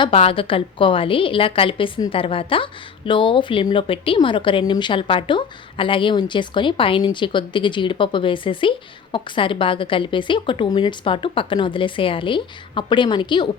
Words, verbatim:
బాగా కలుపుకోవాలి. ఇలా కలిపేసిన తర్వాత లో ఫ్లేమ్లో పెట్టి మరొక రెండు నిమిషాల పాటు అలాగే ఉంచేసుకొని పైనుంచి కొద్దిగా జీడిపప్పు వేసేసి ఒకసారి బాగా కలిపేసి ఒక టూ మినిట్స్ పాటు పక్కన వదిలేసేయాలి. అప్పుడే మనకి